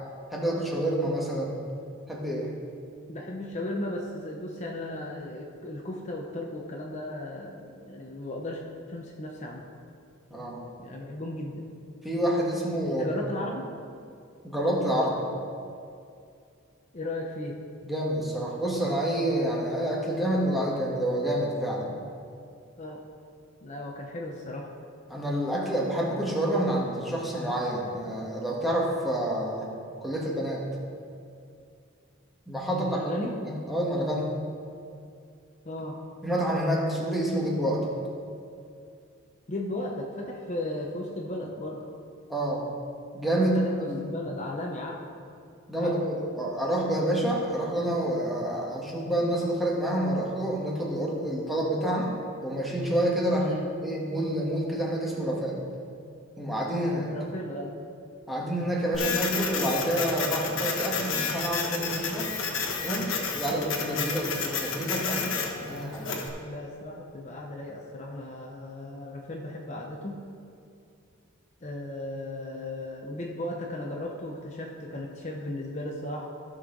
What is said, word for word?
تحب تاكل شاورما مثلا؟ تحب ايه؟ بحب الشاورما، بس زي- بص يعني انا الكفته والطرب والكلام ده يعني ما بقدرش امسك نفسي عنه، اه. يعني بحبهم جدا. في واحد انت اسمه. جربت العربي؟ جربت العربي. ايه رايك فيه؟ جامد الصراحة. بص أنا أي يعني أي أكل جامد بقول عليه جامد، هو جامد فعلا. اه، لا هو كان حلو الصراحه. أنا الأكل بحب أكل شاورما من عند شخص معين، آه لو تعرف آه كلية البنات، محطة تحت المرغني. أول ما اتغنى. اه، في مطعم هناك سوري اسمه جيب وقت. جيب بوقتك فاتح في في وسط البلد برضه. اه. جامد فاتح في وسط أوي. البلد عالمي عارف. جامد عارفه. أوي. أروح له يا باشا، أروح له أنا و- آه، أشوف بقى الناس اللي خارج معاهم، أروح له نطلب الأور- الطلب بتاعنا، وماشيين شوية كده رايحين امم. إيه مول مول كده هناك اسمه رفاه، هم قاعدين هناك. رافل ايوه. قاعدين هناك يا باشا ناكل، وبعد كده بعد ما نخلص الأكل نروح نقعد تاني في المول. فاهم؟ القعدة بتبقى لذيذة لذيذة فعلا، من أي حاجة. لا الصراحه بتبقى قاعده رايقه الصراحه، انا رافيل بحب قعدته. أه، وجيت بوقتك انا جربته واكتشفت كان اكتشاف بالنسبه لي الصراحه.